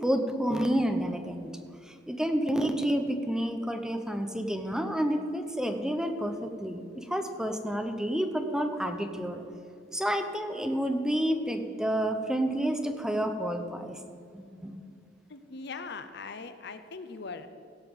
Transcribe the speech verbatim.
both homey and elegant. You can bring it to a picnic or to a fancy dinner and it fits everywhere perfectly. It has personality but not attitude. So I think it would be pick the friendliest pair of all boys. Yeah, I I think you are